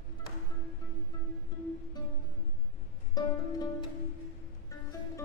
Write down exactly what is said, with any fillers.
(no speech)